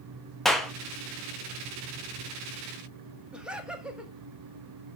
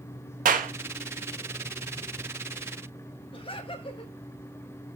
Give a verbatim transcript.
(no speech)